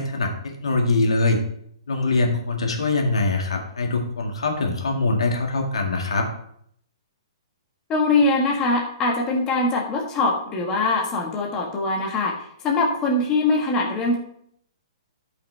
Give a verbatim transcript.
ถนัดเทคโนโลยีเลยโรงเรียนควรจะช่วยยังไงอะครับให้ทุกคนเข้าถึงข้อมูลได้เท่าๆกันนะครับโรงเรียนนะคะอาจจะเป็นการจัดเวิร์กช็อปหรือว่าสอนตัวต่อตัวนะคะสำหรับคนที่ไม่ถนัดเรื่อง